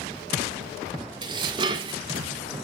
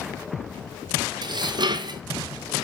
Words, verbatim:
(no speech)